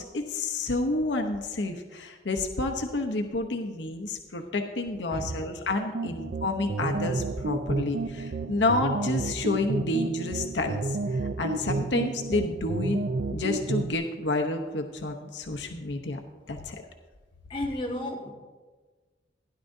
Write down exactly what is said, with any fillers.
It's so unsafe. Responsible reporting means protecting yourself and informing others properly, not just showing dangerous stunts. And sometimes they do it just to get viral clips on social media. That's it. And you know,